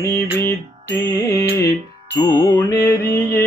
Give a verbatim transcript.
நிவித்து தூணெறியே